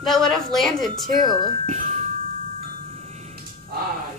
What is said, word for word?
That would have landed too. Ah.